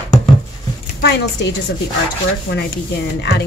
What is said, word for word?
final stages of the artwork when I begin adding